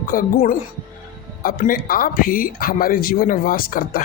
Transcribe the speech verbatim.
का गुण अपने आप ही हमारे जीवन में वास करता है।